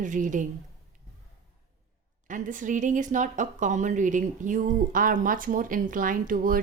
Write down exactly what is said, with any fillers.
reading. And this reading is not a common reading. You are much more inclined towards